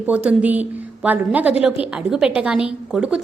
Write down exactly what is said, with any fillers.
పోతుంది. వాళ్ళున్న గదిలోకి అడుగు పెట్టగానే కొడుకు